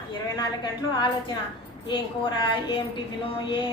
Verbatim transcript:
ఇరవై నాలుగు గంటలు ఆలోచన, ఏం కూర, ఏం టిఫిను, ఏం